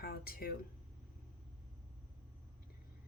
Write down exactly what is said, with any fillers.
how to